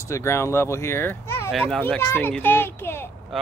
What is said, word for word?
to ground level here, Dad, and now next thing you do. It.